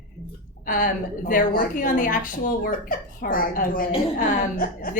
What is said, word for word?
Um, they're working on the actual work part of it. Um,